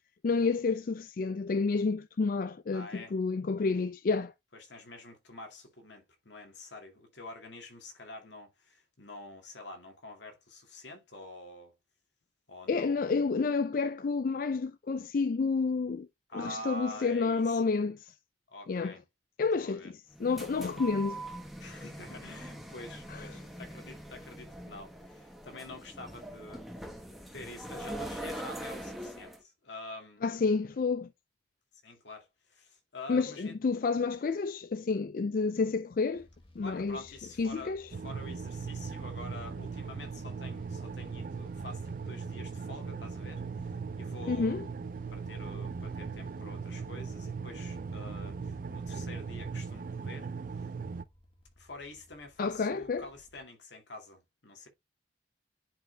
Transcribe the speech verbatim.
não ia ser suficiente, eu tenho mesmo que tomar, eh, Ah, é? tipo, em comprimidos. Yeah. Pois tens mesmo que tomar suplemento, porque não é necessário. O teu organismo, se calhar, não, não, sei lá, não converte o suficiente ou, ou É, não, não. eu, não, eu perco mais do que consigo Ah, restabelecer é isso. normalmente. Ok, Yeah. É uma estou a ver. chatice. Não, não recomendo. Pois, pois, acredito, acredito que não. Também não gostava de, de ter isso na geladeira, mas é o suficiente. Ahm, Ah, sim, fogo. sim, claro. Ah, Mas mas ent- tu fazes mais coisas, assim, de, sem ser correr? Olha, pronto, Mais isso fora, físicas? fora o exercício, agora ultimamente só tenho, só tenho ido, faço tipo dois dias de folga, estás a ver? E vou Uhum. para ter, o- para ter tempo para outras coisas e depois ah, no terceiro dia costumo correr. Fora isso também Ok, faço ok. calisthenics em casa. Não sei.